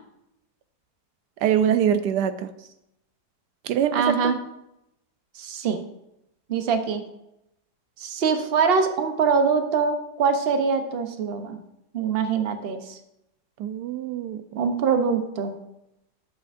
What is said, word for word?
Hay algunas divertidas acá. ¿Quieres empezar tú? Ajá, sí. Dice aquí, si fueras un producto, ¿cuál sería tu eslogan? Imagínate eso. Uh, Un producto.